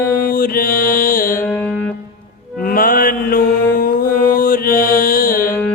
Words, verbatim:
Manur